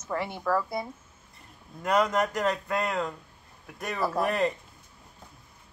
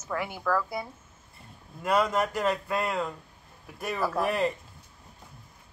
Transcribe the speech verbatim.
Were any broken? No, not that I found, but they were okay. wet.